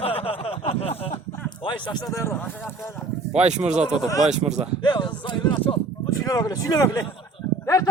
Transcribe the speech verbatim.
Vay şaşla derdi. Baş Mirza tutub, Baş Mirza. Söyle bakile, söyle bakile.